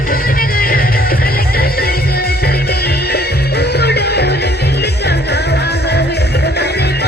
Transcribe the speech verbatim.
(no speech)